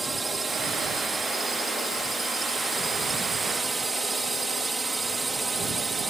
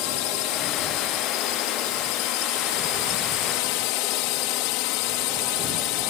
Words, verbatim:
(no speech)